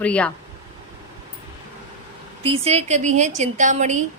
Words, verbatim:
प्रिया। तीसरे कवि हैं चिंतामणि